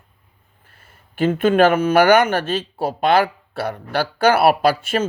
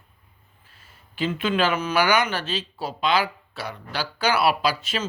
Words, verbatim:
किंतु नर्मदा नदी को पार कर दक्कन और पश्चिम